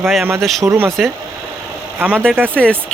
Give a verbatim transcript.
ভাই আমাদের শোরুম আছে আমাদের কাছে